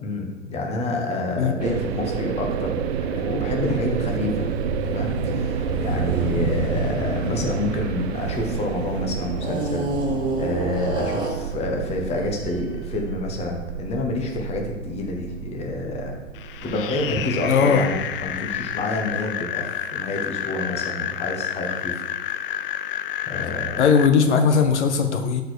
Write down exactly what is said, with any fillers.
إمم، يعني أنا آآ ليّا في المصري أكتر، وباحب الحاجات الخفيفة تمام، يعني آه، مثلًا ممكن أشوف في رمضان مثلًا مسلسل، آآ أشوف آه، في في أجازتي فيلم مثلًا، إنما ما ليش في الحاجات التقيلة دي، آآ بتبقى محتاجة تركيز أكتر اه يعني، ما بتمشيش معايا إن هي تبقى في نهاية أسبوع مثلًا، بابقى عايز حاجة خفيفة. ايوه، ما آآ يجيش معاك مثلا مسلسل طويل